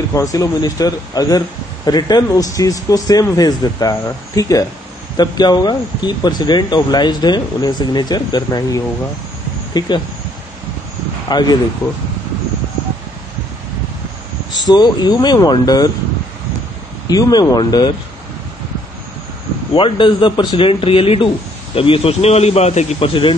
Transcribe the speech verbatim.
Council of minister अगर return उस चीज को सेम भेज देता है, ठीक है, तब क्या होगा कि प्रेसिडेंट ऑब्लाइज्ड है उन्हें सिग्नेचर करना ही होगा, ठीक है। आगे देखो, so you may wonder you may wonder what does the president really do. तब ये सोचने वाली बात है कि प्रेसिडेंट